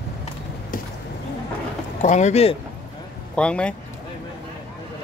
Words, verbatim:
กวางไหมพี่กวางไหม